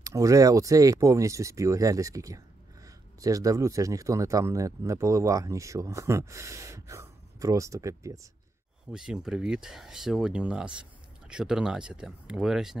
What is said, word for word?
Уже оце їх повністю спіли. Гляньте скільки. Це ж давлю, це ж ніхто не там не, не поливав нічого. Просто капець. Усім привіт. Сьогодні у нас чотирнадцяте вересня.